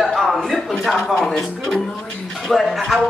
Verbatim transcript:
Um, nipple top on is good, but I